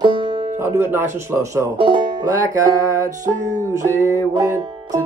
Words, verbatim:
So I'll do it nice and slow. So, black-eyed Susie went